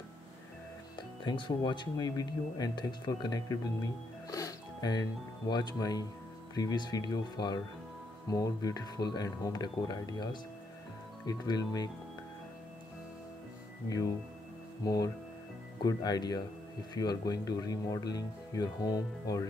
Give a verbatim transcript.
Thanks for watching my video, and thanks for connected with me, and watch my previous video for more beautiful and home decor ideas. It will make you more good idea if you are going to remodeling your home or